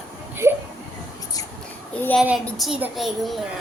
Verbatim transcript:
ഇത് ഞാൻ അടിച്ച് ചെയ്തിട്ടേക്കുന്നതാണ്.